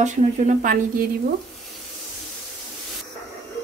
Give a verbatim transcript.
বসানোর জন্য পানি দিয়ে দিব।